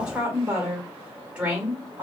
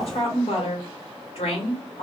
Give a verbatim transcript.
Trout and butter, drain